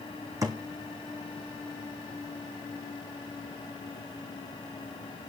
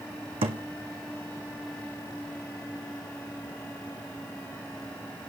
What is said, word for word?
(no speech)